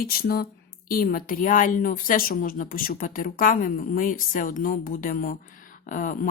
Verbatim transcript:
фізично і матеріально, все, що можна пощупати руками, ми все одно будемо мати.